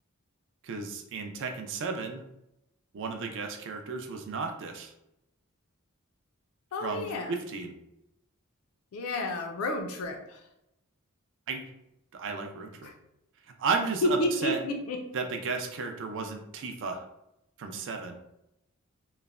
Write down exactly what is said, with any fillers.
Because in Tekken seven, one of the guest characters was Noctis Oh, from yeah. fifteen. Yeah, Road Trip. I I like Road Trip. I'm just upset that the guest character wasn't Tifa from seven.